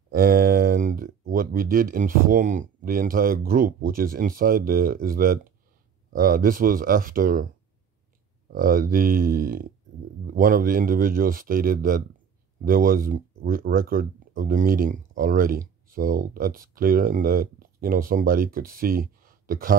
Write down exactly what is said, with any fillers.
And what we did inform the entire group, which is inside there, is that uh, this was after uh, the one of the individuals stated that there was re record of the meeting already. So that's clear, and that, you know, somebody could see the con